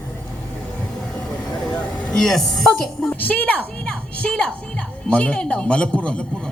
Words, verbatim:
Yes okay Sheela Sheela Sheela ഉണ്ടോ? മലപ്പുറം.